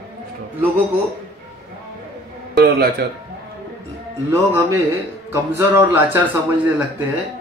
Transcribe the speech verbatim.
लोगों को और लाचार लोग हमें कमजोर और लाचार समझने लगते हैं।